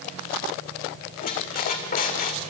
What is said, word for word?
(no speech)